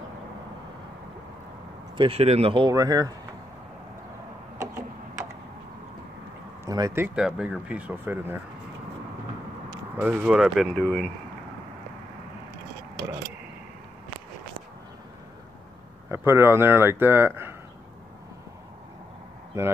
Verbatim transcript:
fish it in the hole right here. And I think that bigger piece will fit in there. But this is what I've been doing. Hold on. I put it on there like that.